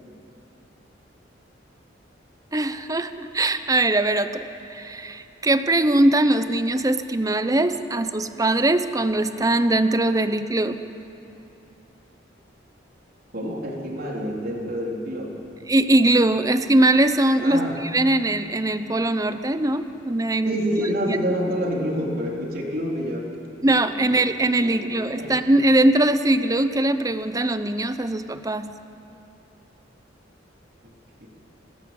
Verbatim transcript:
A ver, a ver otro. ¿Qué preguntan los niños esquimales a sus padres cuando están dentro del iglú? Como esquimales dentro del globo. I- iglú. Esquimales son los que Ah, viven en el, en el Polo Norte, ¿no? Donde hay sí, mucho sí, sí, no, sí hielo. conozco los iglús, pero escuché glue y yo. No, en el, en el iglú. Están dentro de su iglú. ¿Qué le preguntan los niños a sus papás? Ok.